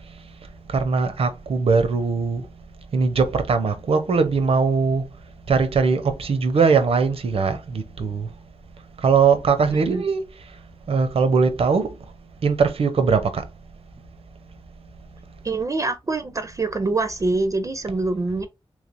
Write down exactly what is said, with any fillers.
karena aku baru ini job pertamaku, aku lebih mau cari-cari opsi juga yang lain sih Kak, gitu. Kalau Kakak sendiri nih, eh, kalau boleh tahu, interview ke berapa Kak? Ini aku interview kedua sih. Jadi sebelumnya